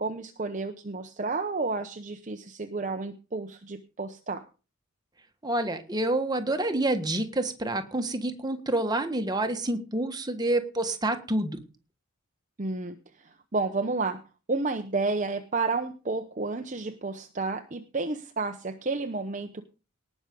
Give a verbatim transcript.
Como escolher o que mostrar ou acha difícil segurar o impulso de postar? Olha, eu adoraria dicas para conseguir controlar melhor esse impulso de postar tudo. Hum, Bom, vamos lá. Uma ideia é parar um pouco antes de postar e pensar se aquele momento